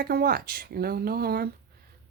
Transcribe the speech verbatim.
and watch, you know, no harm.